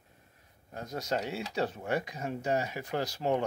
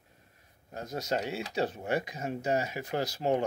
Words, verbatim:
As I say, it does work, and uh, for a smaller